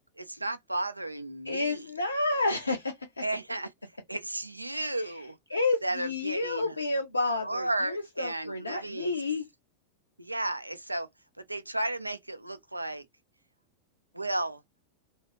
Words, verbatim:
It's not bothering me. It's not. It's you. It's you being bothered. You're suffering, not me. Yeah, so, but they try to make it look like, well,